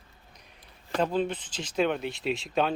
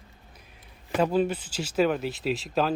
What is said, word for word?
Tabi bunun bir sürü çeşitleri var, değişik değişik. Daha